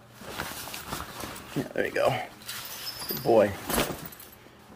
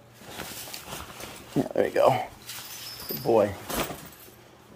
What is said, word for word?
Yeah, there you go. Good boy.